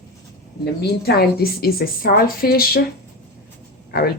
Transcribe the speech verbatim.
In the meantime, this is a saltfish. I will